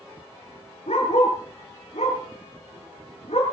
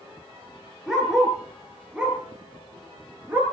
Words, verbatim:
(no speech)